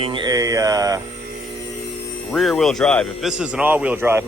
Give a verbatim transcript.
a uh, rear-wheel drive. If this is an all-wheel drive,